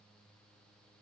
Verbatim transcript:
(no speech)